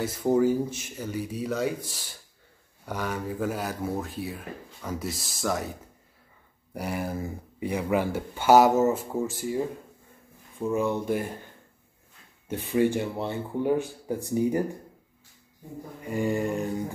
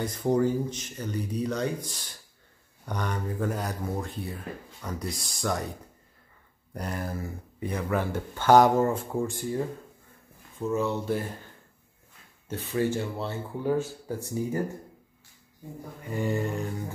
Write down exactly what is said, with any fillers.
Nice four inch L E D lights, and we're going to add more here on this side. And we have run the power, of course, here for all the the fridge and wine coolers that's needed. And